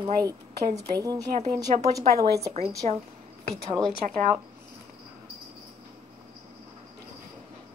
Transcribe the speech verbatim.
like Kids Baking Championship, which by the way is a great show. You should totally check it out.